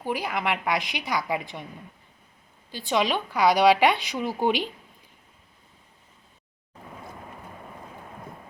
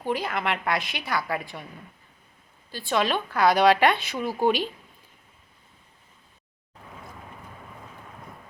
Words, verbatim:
করে আমার পাশে থাকার জন্য। তো চলো খাওয়া দাওয়াটা শুরু করি।